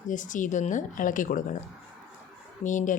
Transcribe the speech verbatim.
Just ഇതൊന്ന് ഇളക്കി കൊടുക്കണം. മീനിൻ്റെ